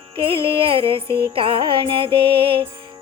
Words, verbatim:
ಕಿಳಿಯರಸಿ ಕಾಣದೆ